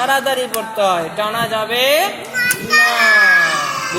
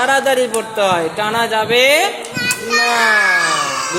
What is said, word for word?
তাড়াতাড়ি পড়তে হয়, টানা যাবে না।